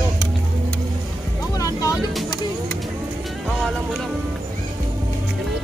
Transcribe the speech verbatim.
Ako, wala ang tao dito. Akala mo lang.